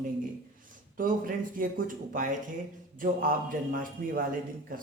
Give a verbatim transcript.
देंगे। तो फ्रेंड्स, ये कुछ उपाय थे जो आप जन्माष्टमी वाले दिन कर